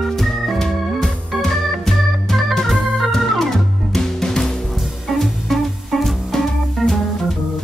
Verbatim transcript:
(no speech)